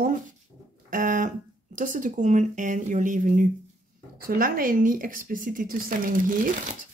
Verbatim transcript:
om uh, tussen te komen in jouw leven nu. Zolang dat je niet expliciet die toestemming geeft,